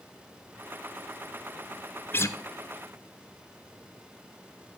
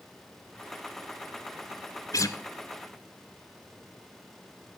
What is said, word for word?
(no speech)